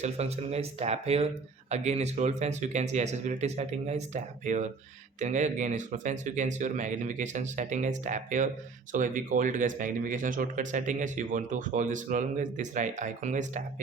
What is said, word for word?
pixel function, guys, tap here. Again scroll fence, you can see accessibility setting, guys, tap here. Then guys again scroll fence, you can see your magnification setting, guys, tap here. So guys we call it guys magnification shortcut setting, guys. You want to solve this problem, guys, this right icon, guys, tap here.